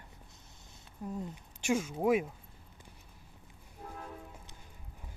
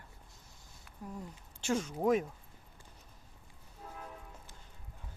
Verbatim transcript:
чужою.